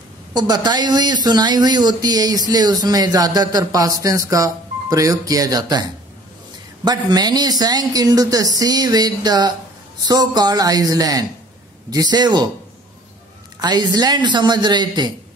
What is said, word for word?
वो बताई हुई सुनाई हुई होती है, इसलिए उसमें ज्यादातर पास्ट टेंस का प्रयोग किया जाता है। But many सैंक into the C with the so called Iceland, जिसे वो आइसलैंड समझ रहे थे,